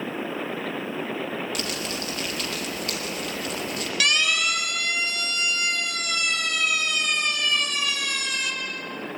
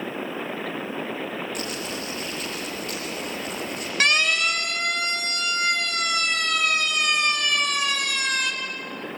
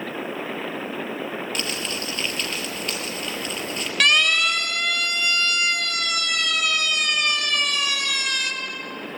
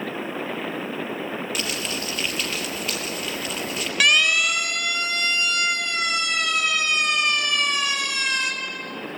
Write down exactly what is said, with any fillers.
(no speech)